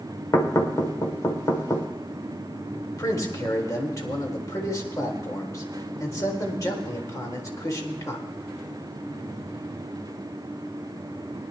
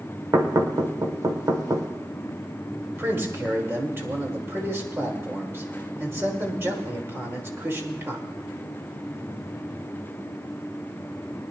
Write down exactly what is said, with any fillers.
Prince carried them to one of the prettiest platforms and set them gently upon its cushioned top.